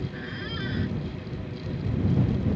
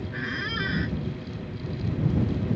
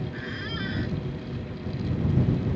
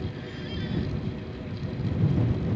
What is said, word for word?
(no speech)